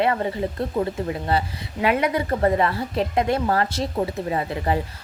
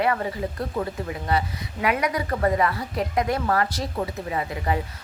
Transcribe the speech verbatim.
அவர்களுக்கு கொடுத்து விடுங்க. நல்லதற்கு பதிலாக கெட்டதை மாற்றி கொடுத்து விடாதீர்கள்.